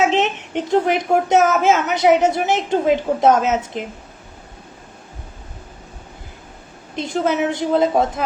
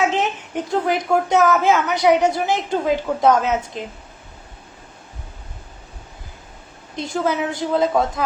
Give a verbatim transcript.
আগে একটু ওয়েট করতে হবে, আমার শাড়িটার জন্য একটু ওয়েট করতে হবে আজকে। টিস্যু বেনারসি বলে কথা।